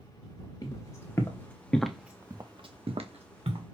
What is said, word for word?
(no speech)